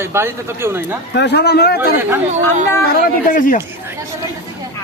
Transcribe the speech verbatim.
বাড়িতে তো কেউ নাই না?